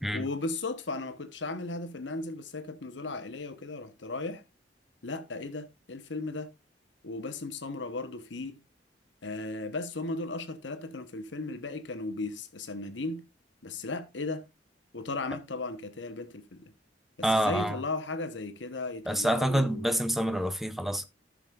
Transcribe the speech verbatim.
امم. وبالصدفه انا ما كنتش عامل هدف ان انزل، بس هي كانت نزوله عائليه وكده، رحت رايح. لا ايه ده، ايه الفيلم ده؟ وباسم سمرة برضو فيه. آه بس هما دول اشهر ثلاثة كانوا في الفيلم، الباقي كانوا بيسندين. بس لا ايه ده. وطارق عماد طبعا كانت هي البنت اللي في الفيلم. اه بس ازاي اه. يطلعوا حاجة زي كده، بس يطلعوا. اعتقد باسم سمرة لو فيه خلاص.